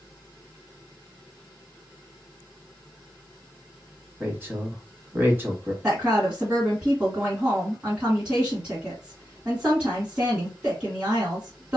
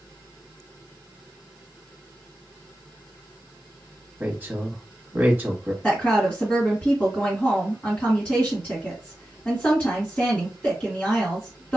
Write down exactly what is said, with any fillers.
Rachel, Rachel. That crowd of suburban people going home on commutation tickets, and sometimes standing thick in the aisles.